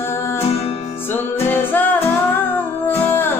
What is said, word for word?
son les